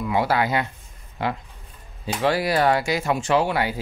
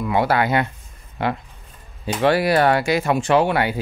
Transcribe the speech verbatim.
mỏi tay ha. Đó. Thì với cái thông số của này thì